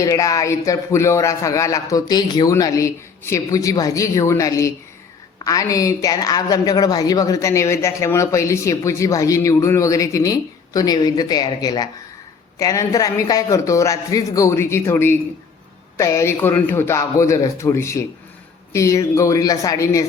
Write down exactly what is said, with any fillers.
हिरडा इतर फुलोरा सगळा लागतो ते घेऊन आली, शेपूची भाजी घेऊन आली. आणि त्या आज आमच्याकडे भाजी भाकरीचा नैवेद्य असल्यामुळं पहिली शेपूची भाजी निवडून वगैरे तिने तो नैवेद्य तयार केला. त्यानंतर आम्ही काय करतो, रात्रीच गौरीची थोडी तयारी करून ठेवतो अगोदरच थोडीशी, की गौरीला साडी नेस